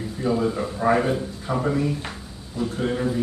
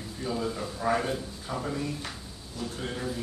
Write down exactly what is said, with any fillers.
We feel that the private company would could intervene